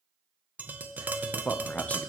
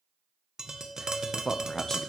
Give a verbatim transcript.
I thought perhaps you could